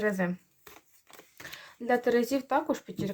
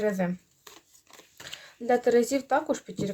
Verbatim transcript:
Терези. Для терезів також